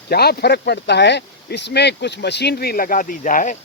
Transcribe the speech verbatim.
क्या फर्क पड़ता है, इसमें कुछ मशीनरी लगा दी जाए।